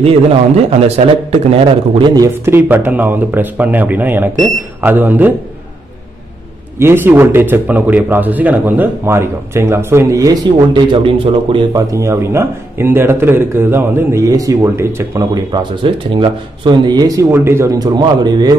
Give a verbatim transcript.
இதே இது நான் வந்து அந்த செலக்ட்டுக்கு நேராக இருக்கக்கூடிய இந்த எஃப் த்ரீ பட்டன் நான் வந்து ப்ரெஸ் பண்ணேன் அப்படின்னா எனக்கு அது வந்து ஏசி வோல்டேஜ் செக் பண்ணக்கூடிய ப்ராசஸுக்கு எனக்கு வந்து மாறிக்கும் சரிங்களா. ஸோ இந்த ஏசி வோல்டேஜ் அப்படின்னு சொல்லக்கூடியது பார்த்தீங்க அப்படின்னா இந்த இடத்துல இருக்கிறது தான் வந்து இந்த ஏசி வோல்டேஜ் செக் பண்ணக்கூடிய ப்ராசஸ் சரிங்களா. ஸோ இந்த ஏசி வோல்டேஜ் அப்படின்னு சொல்லும்போது அதோடைய வேவ்